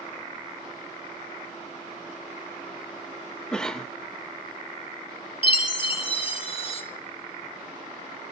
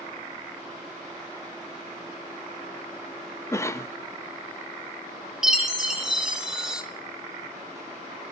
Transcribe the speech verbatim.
(no speech)